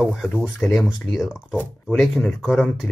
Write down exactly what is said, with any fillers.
أو حدوث تلامس للأقطاب، ولكن الكرنت